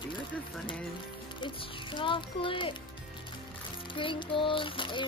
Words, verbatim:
See what this one is. It's chocolate, sprinkles, and